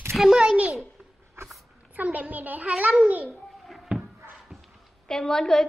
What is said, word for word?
hai mươi nghìn. Xong đến mình đến hai mươi lăm nghìn. Cảm ơn quý